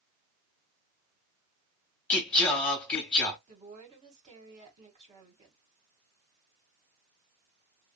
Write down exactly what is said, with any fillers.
Good job, good job. Devoid of hysteria and extravagance.